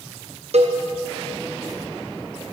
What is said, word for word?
(no speech)